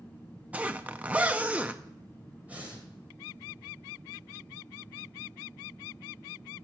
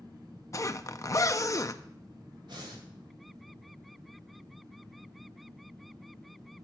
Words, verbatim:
(no speech)